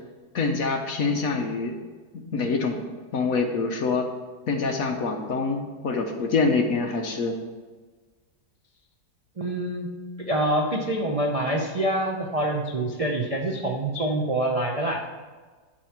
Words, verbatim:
更加偏向于哪一种风味？比如说更加像广东或者福建那边，还是嗯，呃，毕竟我们马来西亚的华人祖先以前是从中国来的啦，